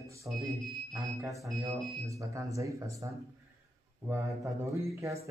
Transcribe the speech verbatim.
اقتصادی هم کسان یا نسبتاً ضعیف هستند و تداویی که هست